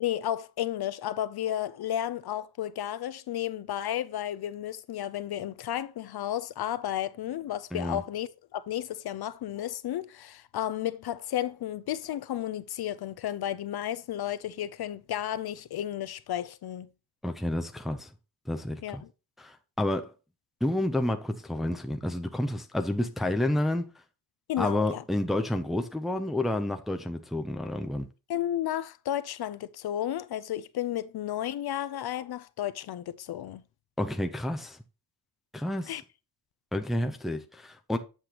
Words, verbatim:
Ne, auf Englisch, aber wir lernen auch Bulgarisch nebenbei, weil wir müssen ja, wenn wir im Krankenhaus arbeiten, was wir auch Mhm. nächst, ab nächstes Jahr machen müssen, ähm, mit Patienten ein bisschen kommunizieren können, weil die meisten Leute hier können gar nicht Englisch sprechen. Okay, das ist krass. Das ist echt krass. Ja. Aber nur um da mal kurz drauf einzugehen. Also du kommst aus, also du bist Thailänderin, Genau, aber ja. in Deutschland groß geworden oder nach Deutschland gezogen dann irgendwann? Bin nach Deutschland gezogen, also ich bin mit neun Jahre alt nach Deutschland gezogen. Okay, krass. Krass. Okay, heftig. Und